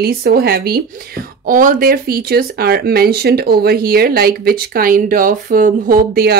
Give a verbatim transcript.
so heavy. All their features are mentioned over here, like which kind of um, hope they